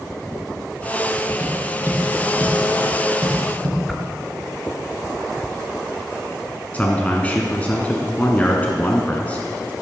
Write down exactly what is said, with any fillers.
Sometimes she presented one yard to one breast.